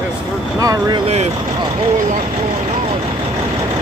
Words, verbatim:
There's not really a whole lot going on.